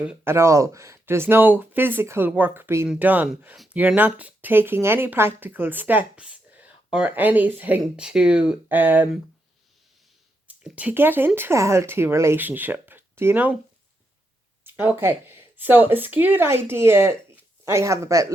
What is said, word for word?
at all. There's no physical work being done. You're not taking any practical steps or anything to um to get into a healthy relationship. Do you know? Okay, so a skewed idea I have about